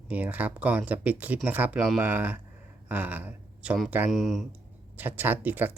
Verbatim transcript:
นี่นะครับก่อนจะปิดคลิปนะครับเรามาชมกันชัดๆอีกสัก